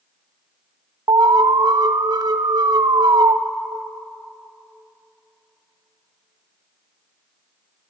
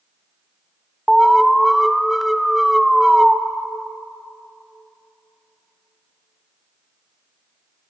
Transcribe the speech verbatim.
(no speech)